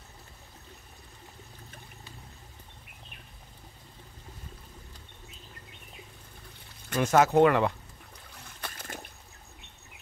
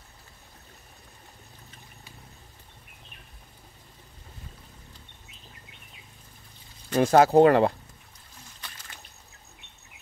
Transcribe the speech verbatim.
ಸಾಕು ಹೋಗೋಣ ಬಾ.